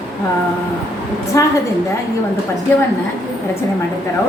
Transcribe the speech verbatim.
ಉತ್ಸಾಹದಿಂದ ಈ ಒಂದು ಪದ್ಯವನ್ನು ರಚನೆ ಮಾಡಿರ್ತಾರೆ.